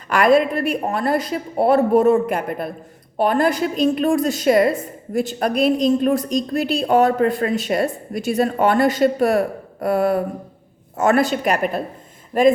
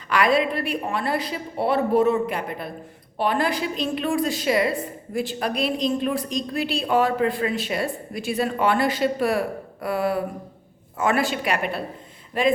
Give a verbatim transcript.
Either it will be ownership or borrowed capital. Ownership includes shares, which again includes equity or preference shares, which is an ownership uh, uh, ownership capital. Whereas